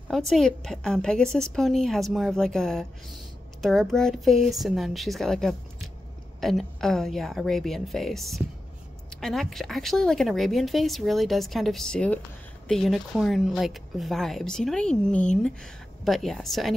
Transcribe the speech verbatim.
I would say um, Pegasus Pony has more of like a thoroughbred face, and then she's got like a an uh yeah Arabian face. And act actually like an Arabian face really does kind of suit the unicorn like vibes, you know what I mean? But yeah, so anyway.